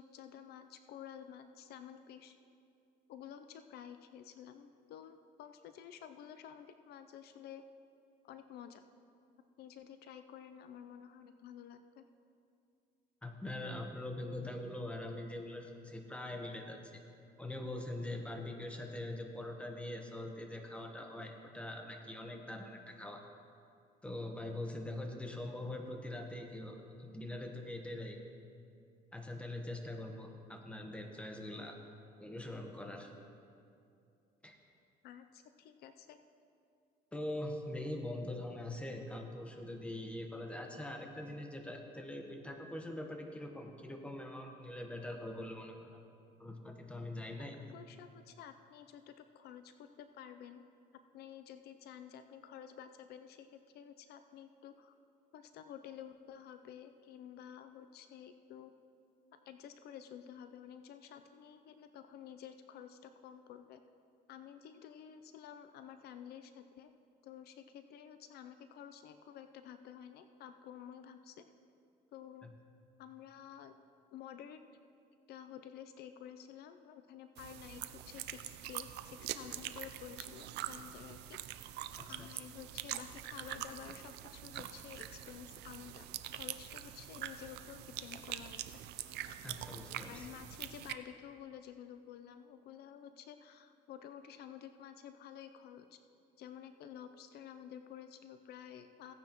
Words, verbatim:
রূপচাঁদা মাছ, কোরাল মাছ, salmon fish ওগুলো হচ্ছে প্রায়ই খেয়েছিলাম। তো কক্সবাজারের সবগুলো সামুদ্রিক মাছ আসলে অনেক মজা। আপনি যদি ট্রাই করেন আমার মনে হয় অনেক ভালো লাগবে। আপনার আপনার অভিজ্ঞতাগুলো আর আমি যেগুলো শুনছি প্রায় মিলে যাচ্ছে। উনিও বলছেন যে বারবিকিউর সাথে ওই যে পরোটা দিয়ে সস দিয়ে যে খাওয়াটা হয় ওটা নাকি অনেক দারুণ একটা খাওয়া। তো ভাই বলছে দেখো যদি সম্ভব হয় প্রতি রাতেই খেও, ডিনারে তুমি এটাই রাখো। আচ্ছা তাহলে চেষ্টা করব আপনাদের চয়েস গুলা অনুসরণ করার। আচ্ছা ঠিক আছে। তো দেখি বন্ধ যখন আছে কাল পরশু যদি ইয়ে করা যায়। আচ্ছা আরেকটা জিনিস যেটা তাহলে ওই টাকা পয়সার ব্যাপারে কিরকম কিরকম অ্যামাউন্ট নিলে বেটার হয় বলে মনে করেন আপনি? খরচপাতি তো আমি যাই নাই। টাকা পয়সা হচ্ছে আপনি যতটুকু খরচ করতে পারবেন। আপনি যদি চান যে আপনি খরচ বাঁচাবেন সেক্ষেত্রে হচ্ছে আপনি একটু সস্তা হোটেলে উঠতে হবে, কিংবা হচ্ছে একটু অ্যাডজাস্ট করে চলতে হবে। অনেকজন সাথে নিয়ে গেলে তখন নিজের খরচটা কম পড়বে। আমি যেহেতু গিয়েছিলাম আমার ফ্যামিলির সাথে, তো সেক্ষেত্রে হচ্ছে আমাকে খরচ নিয়ে খুব একটা ভাবতে হয়নি, আব্বু আম্মুই ভাবছে। তো আমরা মডারেট একটা হোটেলে স্টে করেছিলাম। ওখানে পার নাইট হচ্ছে সিক্স কে সিক্স থাউজেন্ড করে পড়েছিল আমাদের আর কি। আচ্ছা আর হচ্ছে বাকি খাবার দাবার সবকিছু হচ্ছে এক্সপেন্স আলাদা। খরচটা হচ্ছে নিজের উপর ডিপেন্ড করে অনেকটা। আচ্ছা বুঝতে আর পারছি। মাছের যে বারবিকিউ গুলো যেগুলো বললাম ওগুলা হচ্ছে মোটামুটি সামুদ্রিক মাছের ভালোই খরচ। যেমন একটা লবস্টার আমাদের পড়েছিল প্রায় আহ